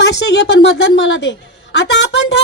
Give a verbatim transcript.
पाचशे घे पण मतदान मला दे. आता आपण